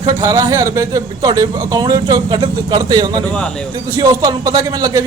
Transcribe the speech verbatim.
ਅਠਾਰਾਂ ਹਜ਼ਾਰ ਰੁਪਏ ਤੁਹਾਡੇ ਅਕਾਊਂਟ ਵਿੱਚੋਂ ਕੱਢ ਕੱਢਤੇ ਉਹਨਾਂ ਨੇ ਤੇ ਤੁਸੀਂ ਉਸ ਤੁਹਾਨੂੰ ਪਤਾ ਕਿਵੇਂ ਲੱਗੇ